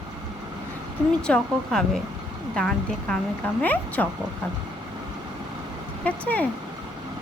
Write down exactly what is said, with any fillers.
তুমি চকো খাবে, দাঁত দিয়ে কামে কামে চকো খাবে, ঠিক আছে?